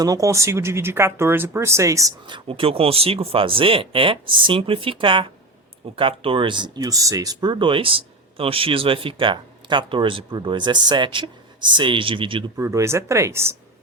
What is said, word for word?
eu não consigo dividir quatorze por seis. O que eu consigo fazer é simplificar o quatorze e o seis por dois. Então, x vai ficar quatorze por dois é sete, seis dividido por dois é três.